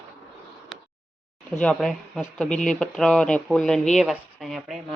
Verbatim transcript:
તો જો આપણે મસ્ત બિલ્લી પત્ર અને ફૂલ લઈને વીએ વાસ આપણે